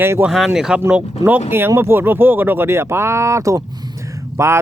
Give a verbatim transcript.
ไงกว่าหันนี่ครับนกนกอย่างมาโพดมาโพกระดกกระเดี่ยปลาถูปลา